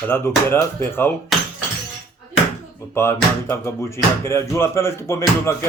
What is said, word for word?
Vai dar do pedaço, ferrão. O pai, mas tá com a botina, queria ajuda, apenas que comer na